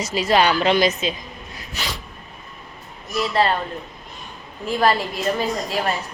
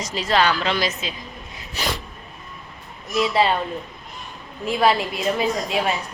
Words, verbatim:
જો આમ રમે છે બે દાડા ઓલું નીવાની બી રમે છે દેવાંશ